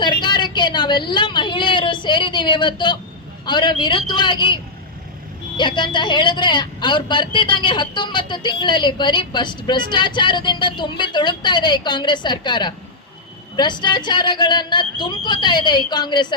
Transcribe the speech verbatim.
ಸರ್ಕಾರಕ್ಕೆ ನಾವೆಲ್ಲ ಮಹಿಳೆಯರು ಸೇರಿದೀವಿ ಇವತ್ತು ಅವರ ವಿರುದ್ಧವಾಗಿ. ಯಾಕಂತ ಹೇಳಿದ್ರೆ ಅವ್ರು ಬರ್ತಿದ್ದಂಗೆ ಹತ್ತೊಂಬತ್ತು ತಿಂಗಳಲ್ಲಿ ಬರೀ ಭ್ರಷ್ಟಾಚಾರದಿಂದ ತುಂಬಿ ತುಳುಕ್ತಾ ಇದೆ ಈ ಕಾಂಗ್ರೆಸ್ ಸರ್ಕಾರ. ಭ್ರಷ್ಟಾಚಾರಗಳನ್ನ ತುಂಬ್ಕೋತಾ ಇದೆ ಈ ಕಾಂಗ್ರೆಸ್